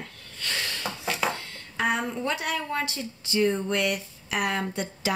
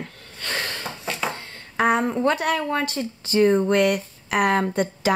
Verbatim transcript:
Um, what I want to do with um, the